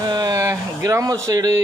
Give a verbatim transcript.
கிராம சைடு